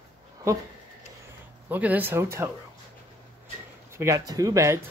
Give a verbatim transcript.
Oh, look at this hotel room. So we got two beds.